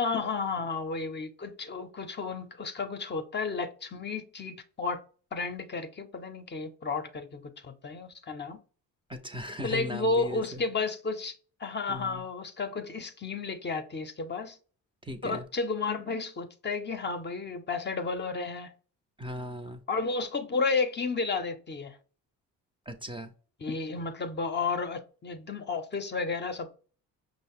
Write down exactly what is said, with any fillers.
हाँ, हाँ, हाँ, हाँ, वही, वही कुछ कुछ हो उन उसका कुछ होता है, लक्ष्मी चीट पॉट फ्रेंड करके, पता नहीं क्या, प्रॉट करके कुछ होता है उसका नाम। अच्छा। तो लाइक वो नाम भी ऐसे। उसके पास कुछ, हाँ, हाँ, हम्म। उसका कुछ स्कीम लेके आती है इसके पास। ठीक तो है। अक्षय कुमार भाई सोचता है कि हाँ भाई पैसे डबल हो रहे हैं, हाँ। और वो उसको पूरा यकीन दिला देती है अच्छा। कि मतलब, और एकदम ऑफिस वगैरह सब